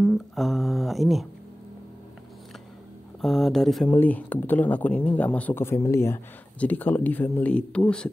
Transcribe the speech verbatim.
uh, ini uh, dari family. Kebetulan akun ini nggak masuk ke family ya. Jadi kalau di family itu